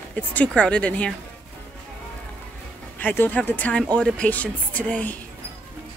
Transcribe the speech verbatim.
It's too crowded in here. I don't have the time or the patience today.